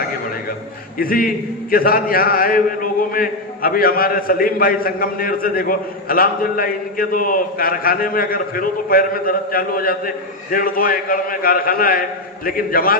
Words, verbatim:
आगे बढ़ेगा। इसी के साथ यहाँ आए हुए लोगों में अभी हमारे सलीम भाई संगमनेर से देखो, अल्हम्दुलिल्लाह इनके तो कारखाने में अगर फिरो तो पैर में दर्द चालू हो जाते। डेढ़ दो एकड़ में कारखाना है, लेकिन जमा